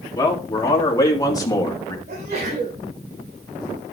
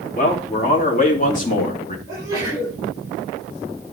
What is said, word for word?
Well, we're on our way once more.